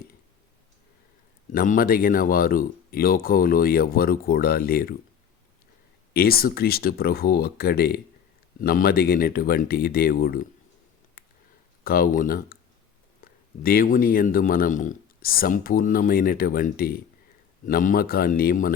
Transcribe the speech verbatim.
నమ్మదగిన వారు లోకంలో ఎవ్వరు కూడా లేరు. యేసుక్రీస్తు ప్రభు ఒక్కడే నమ్మదగినటువంటి దేవుడు. కావున దేవుని యందు మనము సంపూర్ణమైనటువంటి నమ్మకాన్ని మన